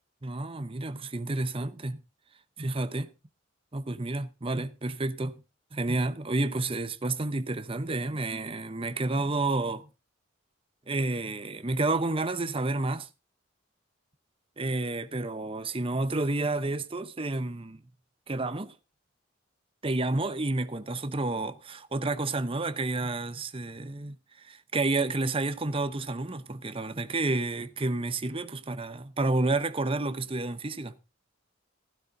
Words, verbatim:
Ah, mira, pues qué interesante. Fíjate. Ah, pues mira, vale, perfecto. Genial. Oye, pues es bastante interesante, ¿eh? Me, me he quedado, eh, me he quedado con ganas de saber más. Eh, pero si no, otro día de estos em, quedamos. Te llamo y me cuentas otro, otra cosa nueva que hayas, eh, que haya- que les hayas contado a tus alumnos, porque la verdad que, que me sirve pues para, para volver a recordar lo que he estudiado en física.